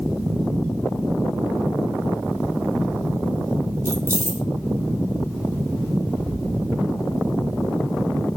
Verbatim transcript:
(no speech)